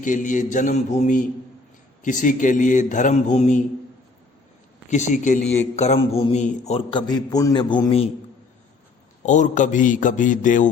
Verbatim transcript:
के लिए जन्मभूमि, किसी के लिए धर्म भूमि, किसी के लिए कर्म भूमि और कभी पुण्य भूमि और कभी कभी देव